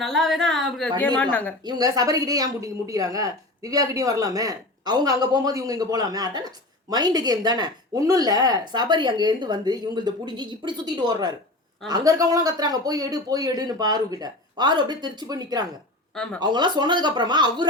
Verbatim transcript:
நல்லாவே தான் கேம் ஆடினாங்க. இவங்க சபரிக்கிட்டே ஏன் முட்டி முட்டிக்கிறாங்க, திவ்யா கிட்டேயும் வரலாமே, அவங்க அங்கே போகும்போது இவங்க இங்கே போகலாமே, அதானே மைண்டு கேம் தானே. ஒன்றும் இல்லை, சபரி அங்கேருந்து வந்து இவங்களுக்கு பிடிங்கி இப்படி சுற்றிட்டு ஓடுறாரு. அங்கே இருக்கவங்களாம் கத்துறாங்க போய் எடு போய் எடுன்னு பாரு கிட்ட. பாரு அப்படியே திருச்சி போய் நிற்கிறாங்க. அவங்களாம் சொன்னதுக்கு அப்புறமா அவரு